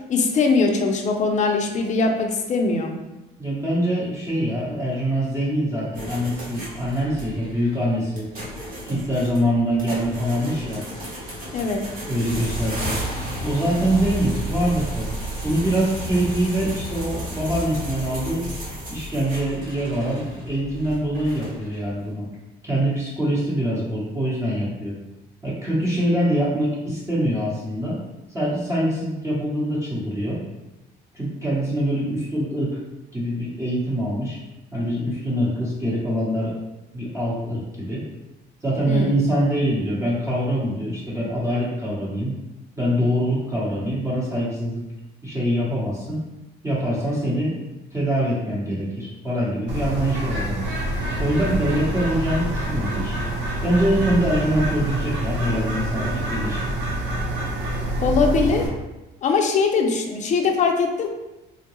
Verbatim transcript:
istemiyor çalışmak, onlarla işbirliği yapmak istemiyor. Ya bence şey ya, Ercüment zengin zaten. Annesi, annesi, büyük annesi. Hitler zamanından geldi falanmış ya. Evet. Öyle gösterdi. O zaten zengin, varlıklı. Bunu biraz söylediğinde işte o babaannesinden aldığı işkenceye var. Eğitimden dolayı yapıyor yani bunu. Kendi psikolojisi biraz bozuk, o yüzden yapıyor. Yani kötü şeyler de yapmak istemiyor aslında. Sadece saygısızlık yapıldığında çıldırıyor. Çünkü kendisine böyle üstün ırk gibi bir eğitim almış. Hani biz üstün ırkız, geri kalanlar bir alt ırk gibi. Zaten ben hmm. insan değilim diyor, ben kavramım diyor. İşte ben adalet kavramıyım, ben doğruluk kavramıyım. Bana saygısızlık bir şey yapamazsın. Yaparsan seni tedavi etmem gerekir. Bana gibi bir anlayış var. O yüzden devletler olacağını düşünmüyoruz. Bence en sonunda Ercüment öldürecek ya. Olabilir. Ama şeyi de düşün, şeyi de fark ettim.